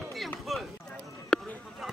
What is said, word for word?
电困。